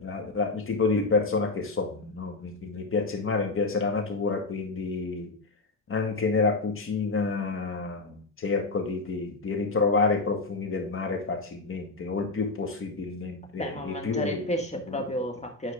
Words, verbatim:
la, la, il tipo di persona che sono, no? Mi, mi piace il mare, mi piace la natura, quindi anche nella cucina cerco di, di, di ritrovare i profumi del mare facilmente o il più possibilmente. Beh, ma mangiare più. Il pesce proprio fa piacere.